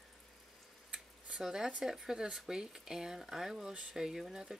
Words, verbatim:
So that's it for this week, and I will show you another